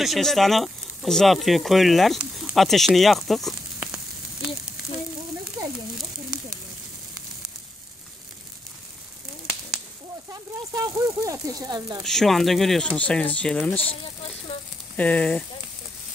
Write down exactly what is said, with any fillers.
Kestanı kızartıyor köylüler. Ateşini yaktık. Şu anda görüyorsunuz sayın izleyicilerimiz. Ee,